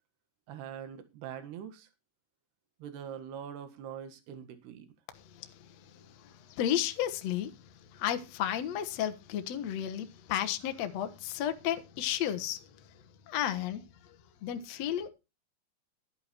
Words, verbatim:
and bad news with a lot of noise in between. Preciously, I find myself getting really passionate about certain issues and then feeling